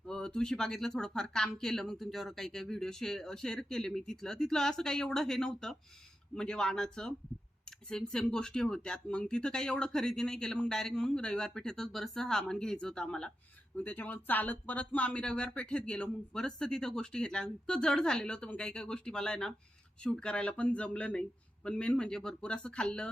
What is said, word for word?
तुळशी बागेतलं थोडंफार काम केलं, मग तुमच्यावर काही काही व्हिडिओ शे शेअर केले मी. तिथलं तिथलं असं काही एवढं हे नव्हतं, म्हणजे वाणाचं सेम सेम गोष्टी होत्या. मग तिथं काही एवढं खरेदी नाही केलं. मग डायरेक्ट मग रविवार पेठेतच बरंचसं सामान घ्यायचं होतं आम्हाला. मग त्याच्यामुळे चालत परत मग आम्ही रविवार पेठेत गेलो. मग बरंचसं तिथं गोष्टी घेतल्या. इतकं जड झालेलं होतं, मग काही काही गोष्टी मला आहे ना शूट करायला पण जमलं नाही. पण मेन म्हणजे भरपूर असं खाल्लं